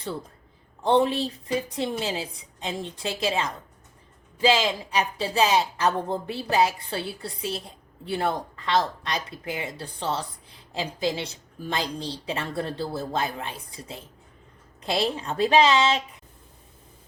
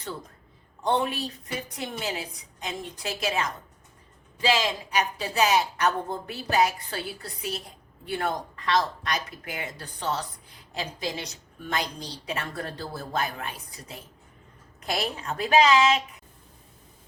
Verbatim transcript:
soup. Only fifteen minutes and you take it out. Then after that, I will be back so you can see, you know, how I prepare the sauce and finish my meat that I'm going to do with white rice today. Okay, I'll be back.